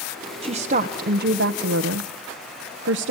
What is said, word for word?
She stopped and drew back a little. Her